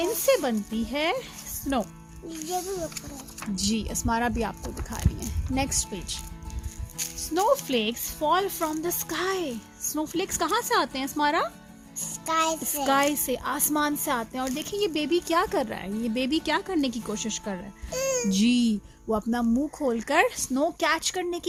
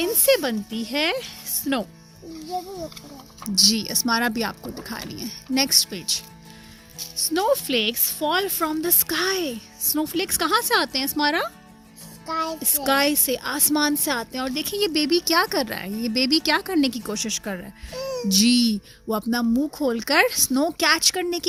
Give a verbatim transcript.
इनसे बनती है स्नो। जी अस्मारा भी आपको दिखा रही है। Next page. Snowflakes fall from the sky. Snowflakes कहाँ से आते हैं अस्मारा? स्काई से। स्काई से, आसमान से आते हैं। और देखिए ये बेबी क्या कर रहा है, ये बेबी क्या करने की कोशिश कर रहा है? जी वो अपना मुंह खोलकर स्नो कैच करने की